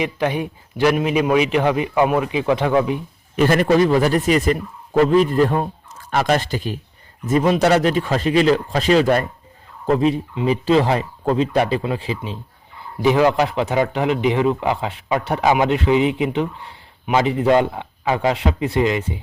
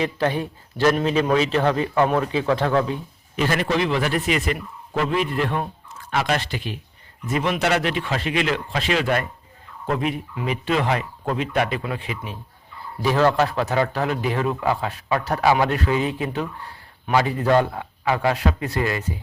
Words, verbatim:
তাহে জন্মিলে মরিতে হবে, অমরকে কথা কবি। এখানে কবি বোঝাতে চেয়েছেন কবির দেহ আকাশ থেকে, জীবন তারা যদি খসে গেলে খসেও যায়, কবির মৃত্যু হয়, কবির তাতে কোনো ক্ষেত নেই। দেহ আকাশ কথার অর্থ হলো দেহরূপ আকাশ, অর্থাৎ আমাদের শরীরে কিন্তু মাটির জল আকাশ সব কিছুই রয়েছে।